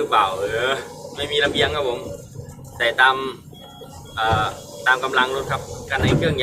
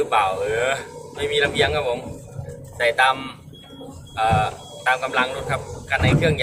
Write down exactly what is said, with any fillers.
หรือเปล่าเออไม่มีระเบียงครับผมใส่ตามเอ่อตามกำลังรถครับกันในเครื่อง